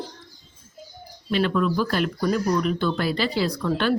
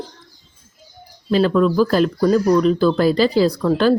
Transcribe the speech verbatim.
మినపరుబ్బు కలుపుకుని బూరెలతో అయితే చేసుకుంటాం.